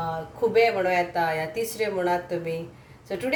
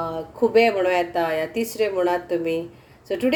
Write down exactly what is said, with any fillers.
खुबे म्हणूं येता या तिसऱ्यो म्हणूयात तुमी. So today